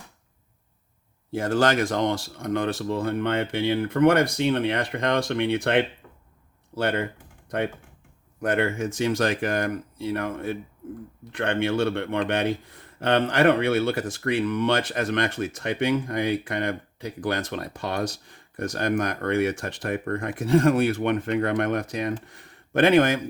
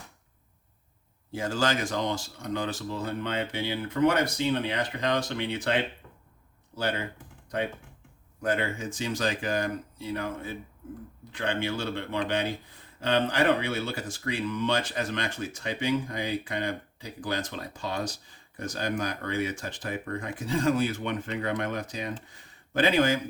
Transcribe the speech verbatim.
Yeah, the lag is almost unnoticeable in my opinion. From what I've seen on the Astra House, I mean, you type letter, type letter. It seems like, um, you know, it drive me a little bit more batty. Um, I don't really look at the screen much as I'm actually typing. I kind of take a glance when I pause because I'm not really a touch typer. I can only use one finger on my left hand. But anyway,